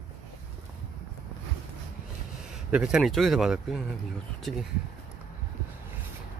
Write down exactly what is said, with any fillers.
배차는 이쪽에서 받았고요. 이거 솔직히